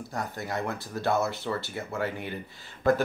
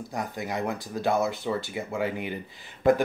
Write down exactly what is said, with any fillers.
Nothing. I went to the dollar store to get what I needed. But the